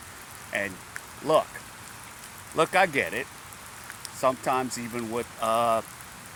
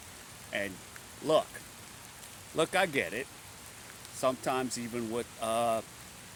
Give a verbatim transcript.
And look, look, I get it. Sometimes even with uh,